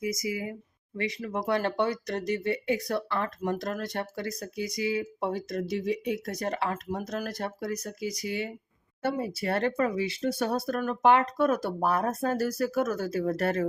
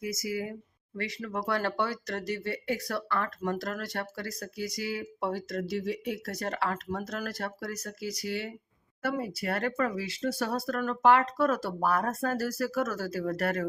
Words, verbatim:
શકીએ છીએ। વિષ્ણુ ભગવાનના પવિત્ર દિવ્ય એકસો આઠ મંત્રનો જાપ કરી શકીએ છીએ। પવિત્ર દિવ્ય એક હજાર આઠ મંત્રનો જાપ કરી શકીએ છીએ। તમે જ્યારે પણ વિષ્ણુ સહસ્ત્રનો પાઠ કરો તો બારસના દિવસે કરો તો તે વધારે